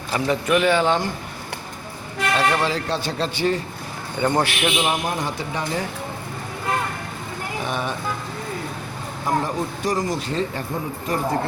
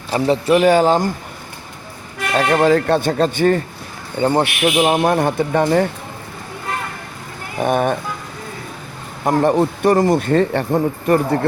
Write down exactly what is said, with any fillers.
আমরা চলে এলাম একেবারে কাছাকাছি। এটা মসজিদুল আমান হাতের ডানে। আমরা উত্তরমুখী, এখন উত্তর দিকে